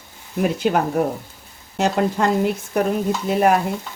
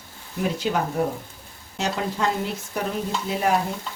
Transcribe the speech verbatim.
मिरची वांगं हे आपण छान मिक्स करून घेतलेलं आहे.